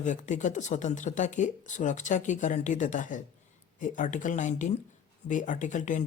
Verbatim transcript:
व्यक्तिगत स्वतंत्रता की सुरक्षा की गारंटी देता है। ए article nineteen, B article twenty